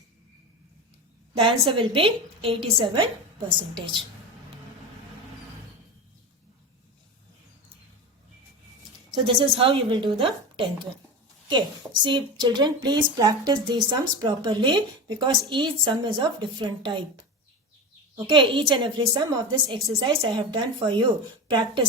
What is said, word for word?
The answer will be eighty-seven percentage. So this is how you will do the tenth one. Okay, see children, please practice these sums properly because each sum is of different type. Okay, each and every sum of this exercise I have done for you. Practice.